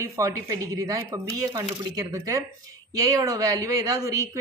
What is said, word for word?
forty-five degree தான். இப்போ B கண்டுபிடிக்கிறதுக்கு A யோட வேல்யூவை ஏதாவது ஒரு ஈக்குவேஷன்